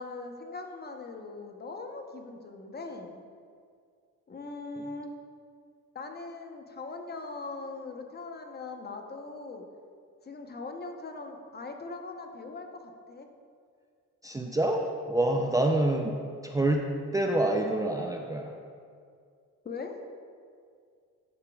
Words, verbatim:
생각만 해도 너무 기분 좋은데 음 나는 장원영으로 태어나면 나도 지금 장원영처럼 아이돌 하거나 배우 할 것 같아. 진짜? 와, 나는 절대로 아이돌을 안 할 거야. 왜?